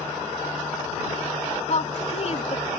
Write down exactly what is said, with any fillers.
Oh, please, but